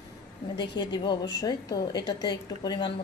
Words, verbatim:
আমি দেখিয়ে দিব অবশ্যই। তো এটাতে একটু পরিমাণ